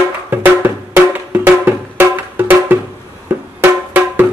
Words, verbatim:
(no speech)